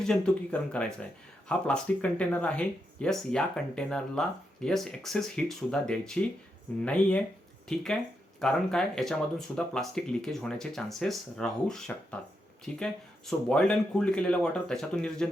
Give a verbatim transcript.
जंतुकीकरण करायचं आहे. हा प्लास्टिक कंटेनर आहे. यस, या कंटेनरला यस एक्सेस हीट सुद्धा द्यायची नाही आहे. ठीक आहे, कारण काय, याच्यामधून सुद्धा प्लास्टिक लिकेज होण्याचे चान्सेस राहू शकतात. ठीक आहे. सो बॉइल्ड अँड कूल्ड केलेलं वॉटर त्याच्यातून निर्जंतुकीकरण